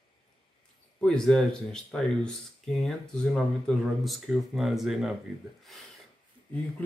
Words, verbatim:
Pois é, gente, está aí os quinhentos e noventa jogos que eu finalizei na vida. E,